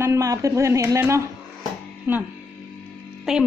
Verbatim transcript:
นั่นมาเพื่อนๆเห็นแล้วเนาะนั่นเต็ม